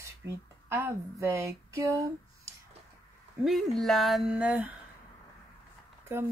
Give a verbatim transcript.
suite avec Mulan. Comme